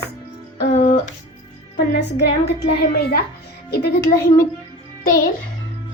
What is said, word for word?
पन्नास ग्रॅम घेतला आहे मैदा. इथे घेतलं आहे मी तेल.